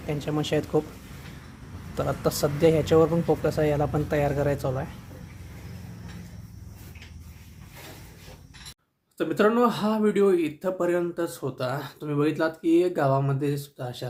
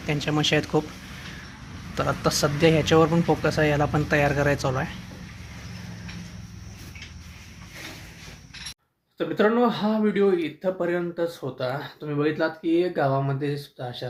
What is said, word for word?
त्यांच्या म्हशी आहेत खूप. तर आत्ता सध्या ह्याच्यावर पण फोकस आहे, याला पण तयार करायचं चालू आहे. तर मित्रांनो, हा व्हिडिओ इथंपर्यंतच होता. तुम्ही बघितलात की गावामध्ये सुद्धा अशा